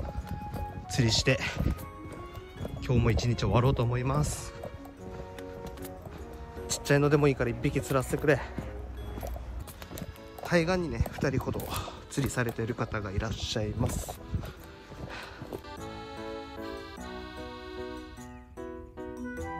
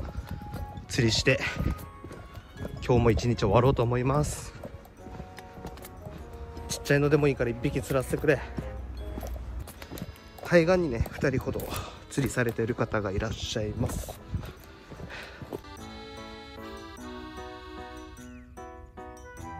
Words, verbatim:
釣りして今日も一日終わろうと思います。ちっちゃいのでもいいから一匹釣らせてくれ。海岸にねふたりほど釣りされている方がいらっしゃいます。